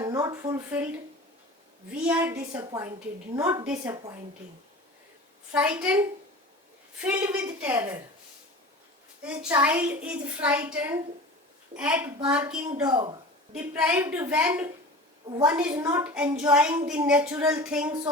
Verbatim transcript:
not fulfilled, we are disappointed, not disappointing. Frightened, filled with terror. The child is frightened at barking dog. Deprived when one is not enjoying the natural things